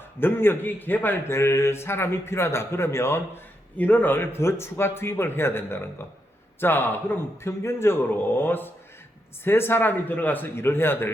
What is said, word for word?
능력이 개발될 사람이 필요하다. 그러면 인원을 더 추가 투입을 해야 된다는 거. 자, 그럼 평균적으로 세 사람이 들어가서 일을 해야 될